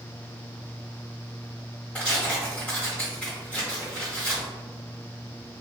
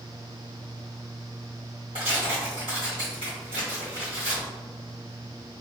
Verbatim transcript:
(no speech)